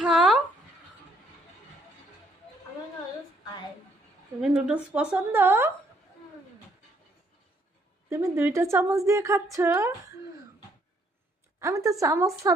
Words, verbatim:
খাও তুমি নুডলস পছন্দ তুমি দুইটা চামচ দিয়ে খাচ্ছ আমি তো চামচ